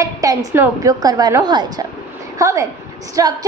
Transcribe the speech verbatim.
ટેન્સનો ઉપયોગ કરવાનો હોય છે. હવે સ્ટ્રક્ચર